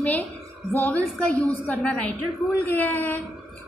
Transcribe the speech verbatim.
में वॉवेल्स का यूज़ करना राइटर भूल गया है।